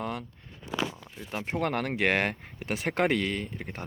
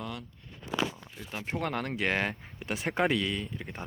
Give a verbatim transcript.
일단 표가 나는 게 일단 색깔이 이렇게 다